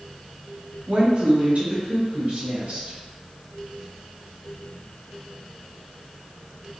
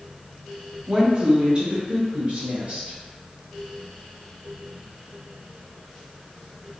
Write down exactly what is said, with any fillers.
One flew into the cuckoo's nest.